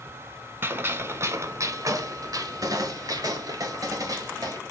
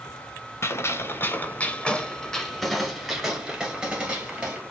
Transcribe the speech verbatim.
(no speech)